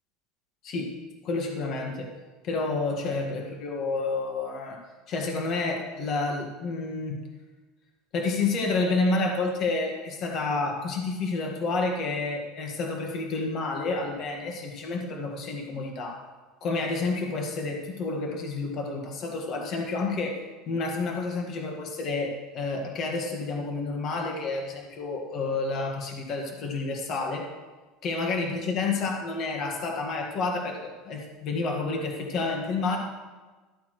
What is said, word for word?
Sì, quello sicuramente, però cioè, è proprio, eh, cioè, secondo me la, mh, la distinzione tra il bene e il male a volte è stata così difficile da attuare che è stato preferito il male al bene semplicemente per una questione di comodità, come ad esempio può essere tutto quello che poi si è sviluppato in passato, su- ad esempio anche una, una cosa semplice come può essere, eh, che adesso vediamo come normale, che è ad esempio eh, la possibilità del suffragio universale che magari in precedenza non era stata mai attuata perché eh, veniva favorito effettivamente il male.